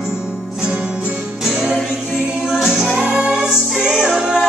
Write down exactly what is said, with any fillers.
(no speech)